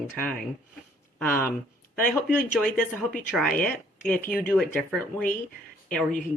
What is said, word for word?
time. Um, but I hope you enjoyed this. I hope you try it. If you do it differently, or you can